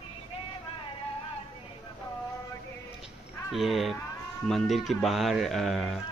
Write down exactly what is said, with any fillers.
ये मंदिर के बाहर